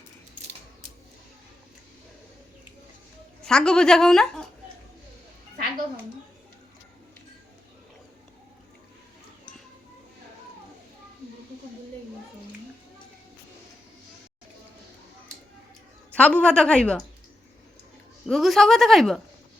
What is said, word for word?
ଶାଗ ଭଜା ଖାଉନା? ଶାଗ ଖାଉନା। ସବୁ ଭାତ ଖାଇବ? ଗୁଗୁ ସବୁ ଭାତ ଖାଇବ?